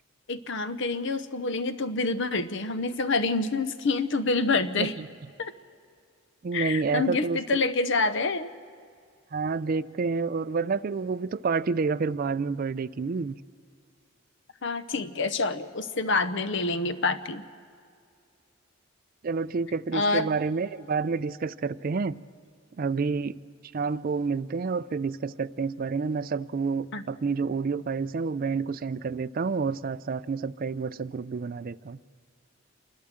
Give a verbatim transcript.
एक काम करेंगे, उसको बोलेंगे तू बिल भर दे, हमने सब अरेंजमेंट्स किए हैं, तू बिल भर दे। नहीं हम ऐसा गिफ्ट तो भी तो उसको। लेके जा रहे हैं। हाँ देखते हैं, और वरना फिर वो भी तो पार्टी देगा फिर बाद में बर्थडे की। हाँ ठीक है, चलो उससे बाद में ले लेंगे पार्टी। चलो ठीक है, फिर इसके और बारे में बाद में डिस्कस करते हैं। अभी शाम को मिलते हैं और फिर डिस्कस करते हैं इस बारे में। मैं सबको वो अपनी जो ऑडियो फाइल्स हैं वो बैंड को सेंड कर देता हूँ, और साथ साथ में सबका एक व्हाट्सएप ग्रुप भी बना देता हूँ।